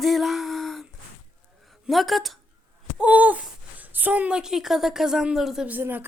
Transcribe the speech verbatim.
Hadi lan. Nakat. Of. Son dakikada kazandırdı bizi Nakat.